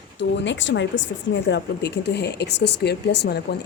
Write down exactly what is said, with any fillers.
तो नेक्स्ट हमारे पास फिफ्थ में अगर आप लोग देखें तो है एक्स का स्क्वायर प्लस वन अपॉन